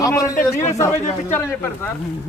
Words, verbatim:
Survey చేయించారని చెప్పారు sir.